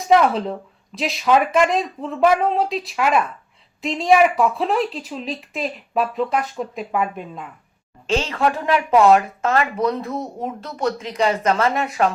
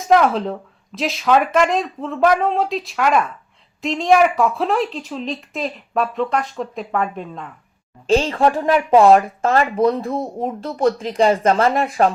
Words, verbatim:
দেওয়া হলো যে সরকারের পূর্বানুমতি ছাড়া তিনি আর কখনোই কিছু লিখতে বা প্রকাশ করতে পারবেন না। এই ঘটনার পর তাঁর বন্ধু উর্দু পত্রিকা জামানার